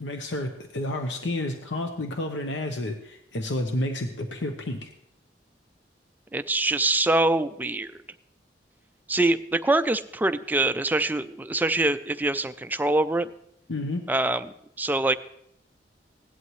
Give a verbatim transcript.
Makes her her skin is constantly covered in acid, and so it makes it appear pink. It's just so weird. See, the quirk is pretty good, especially especially if you have some control over it. Mm-hmm. Um, so like